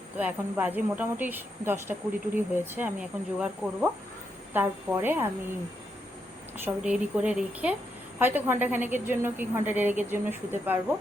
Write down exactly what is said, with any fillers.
তো এখন বাজে মোটামুটি দশটা কুড়ি টুড়ি হয়েছে। আমি এখন জোগাড় করব, তারপরে আমি সব রেডি করে রেখে হয়তো ঘন্টাখানেকের জন্য কি ঘন্টা দেড়েকের জন্য শুতে পারবো।